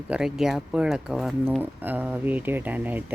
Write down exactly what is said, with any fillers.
കുറേ ഗ്യാപ്പുകളൊക്കെ വന്നു വീഡിയോ ഇടാനായിട്ട്.